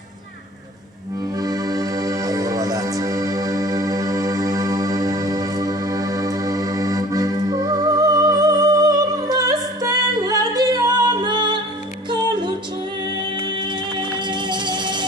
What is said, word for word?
Allora ragazzi.